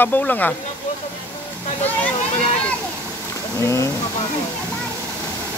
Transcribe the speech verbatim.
Abaw lang ah. Hmm.